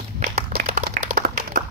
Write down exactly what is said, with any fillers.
(no speech)